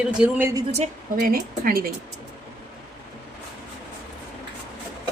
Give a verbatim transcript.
જીરું ઉમેરી દીધું છે. હવે એને ખાંડી લઈએ.